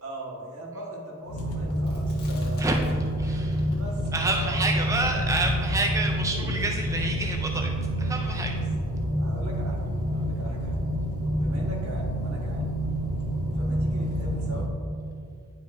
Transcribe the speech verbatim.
اه هي بعد التواصل ما ينفعش. بس اهم حاجه بقى، اهم حاجه المشروب الجاهز اللي هيجي هيبقى دايت، اهم حاجه. هقول لك على حاجه هقول لك على حاجه بما انك جعان وانا جعان، فما تيجي نتقابل سوا